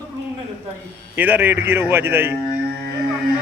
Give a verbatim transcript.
ਇਹਦਾ ਰੇਟ ਕੀ ਰਹੂ ਅੱਜ ਦਾ ਜੀ?